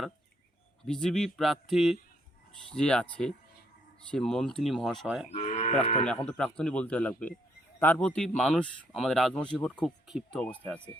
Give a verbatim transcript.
BJP প্রার্থী যে আছে সে মন্ত্রী মহাশয় প্রাক্তনী, এখন তো প্রাক্তনী বলতে লাগবে, তার প্রতি মানুষ আমাদের রাজবংশী ভোট খুব ক্ষিপ্ত অবস্থায় আছে।